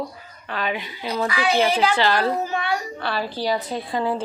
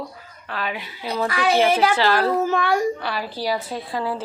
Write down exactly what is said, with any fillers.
আর এর মধ্যে কি আছে চাল আর কি আছে এখানে